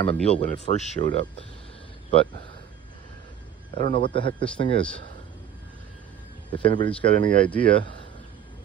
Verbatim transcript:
a meal when it first showed up, but I don't know what the heck this thing is. If anybody's got any idea,